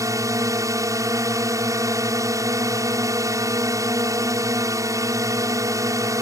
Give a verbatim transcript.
(no speech)